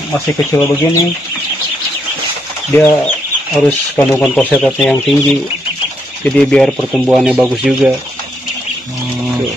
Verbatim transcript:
masih kecil begini, dia harus kandungan fosfatnya yang tinggi, jadi biar pertumbuhannya bagus juga. Hmm.